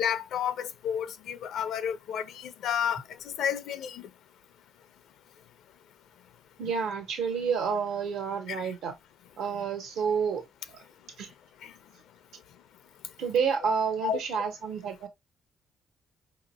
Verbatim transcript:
laptop sports give our bodies the exercise we need. Yeah, actually, uh, you are right. Uh, so today uh, I want to share some better